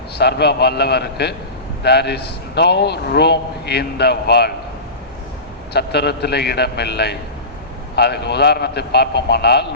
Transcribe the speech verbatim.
சர்வ வல்லவருக்கு there is no room in the world. சத்திரத்தில் இடமில்லை. அதுக்கு உதாரணத்தை பார்ப்போமானால்